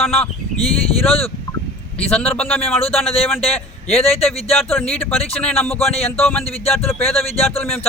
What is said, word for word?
ఈ ఈరోజు ఈ సందర్భంగా మేము అడుగుతున్నది ఏమంటే, ఏదైతే విద్యార్థులు నీటి పరీక్షనే నమ్ముకొని ఎంతోమంది విద్యార్థులు పేద విద్యార్థులు మేము